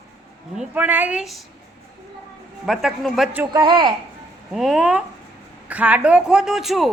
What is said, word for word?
હું પણ આવીશ. બતકનું બચ્ચું કહે હું ખાડો ખોદું છું.